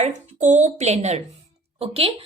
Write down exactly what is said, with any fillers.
coplanar. Okay,